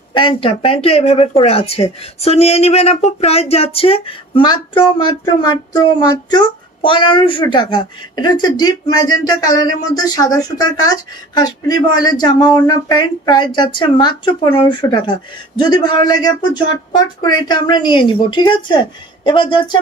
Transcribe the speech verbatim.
প্যান্টটা প্যান্টটা এইভাবে করে আছে। সো নিয়ে নেবেন আপু। প্রাইস যাচ্ছে মাত্র মাত্র মাত্র মাত্র পনেরোশো টাকা। এটা হচ্ছে ডিপ ম্যাজেন্টা কালারের মধ্যে সাদা সুতার কাজ, কাশ্মীরি ভয়েলের জামা ওড়না প্যান্ট। প্রাইস যাচ্ছে মাত্র পনেরোশো টাকা। যদি ভালো লাগে আপু ঝটপট করে এটা আমরা নিয়ে নিব, ঠিক আছে। এবার যাচ্ছে